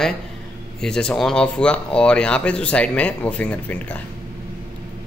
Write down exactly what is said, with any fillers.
है, ये जैसे ऑन ऑफ हुआ और यहाँ पे जो साइड में है वो फिंगरप्रिंट का है।